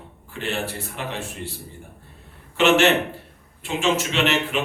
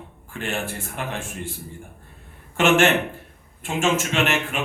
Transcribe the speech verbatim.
그래야지 살아갈 수 있습니다. 그런데 종종 주변에 그런